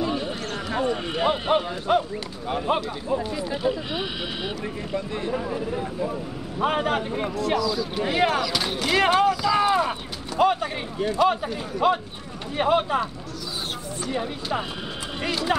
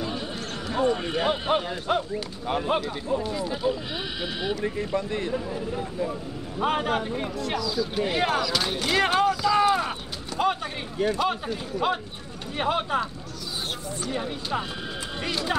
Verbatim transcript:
هذا تقريب يا يا هوتا هوتا تقريب هوتا تقريب هوتا يا هوتا يا vista vista